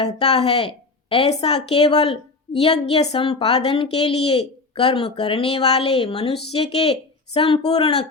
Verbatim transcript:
कहता है, ऐसा केवल यज्ञ संपादन के लिए कर्म करने वाले मनुष्य के संपूर्ण